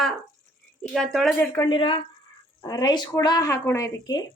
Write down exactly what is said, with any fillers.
ಈಗ ತೊಳೆದಿಟ್ಕೊಂಡಿರೋ ರೈಸ್ ಕೂಡ ಹಾಕೋಣ ಇದಕ್ಕೆ.